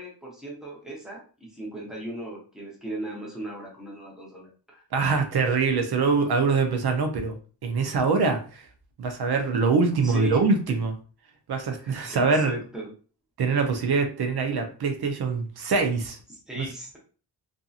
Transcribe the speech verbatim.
por ciento esa y cincuenta y uno quienes quieren nada más una hora con una nueva consola. Ah, terrible. Seguro algunos deben pensar, no, pero en esa hora vas a ver lo último de lo Sí, último. Vas a saber exacto. tener la posibilidad de tener ahí la PlayStation seis. No sé. Seis.